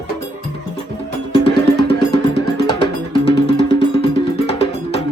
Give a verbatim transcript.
(no speech)